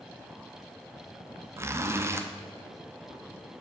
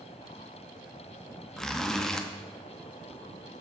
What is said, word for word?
(no speech)